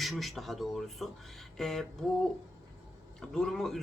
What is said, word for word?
düşmüş daha doğrusu. E, bu durumu